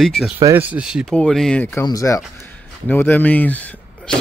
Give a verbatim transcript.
leaks as fast as she pour it in, it comes out. You know what that means?